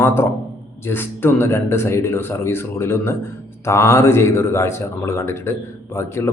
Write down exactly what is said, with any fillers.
മാത്രം ജസ്റ്റ് ഒന്ന് രണ്ട് സൈഡിലോ സർവീസ് റോഡിലൊന്ന് താറ് ചെയ്തൊരു കാഴ്ച നമ്മൾ കണ്ടിട്ടുണ്ട്. ബാക്കിയുള്ള